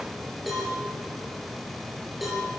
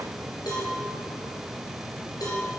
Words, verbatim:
(no speech)